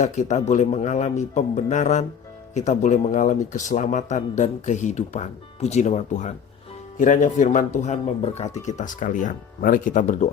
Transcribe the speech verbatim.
kita boleh mengalami pembenaran, kita boleh mengalami keselamatan dan kehidupan. Puji nama Tuhan. Kiranya firman Tuhan memberkati kita sekalian. Mari kita berdoa.